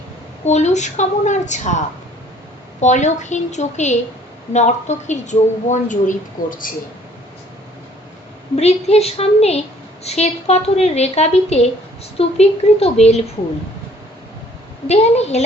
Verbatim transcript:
কলুষ কামনার ছাপ, পলকহীন চোখে নর্তকীর যৌবন জরিপ করছে। বৃদ্ধের সামনে শ্বেত পাথরের রেকাবিতে স্তূপীকৃত বেলফুল, দেয়ালে হেলা